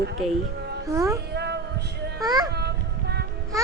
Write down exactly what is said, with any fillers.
Kỳ hả? Hả?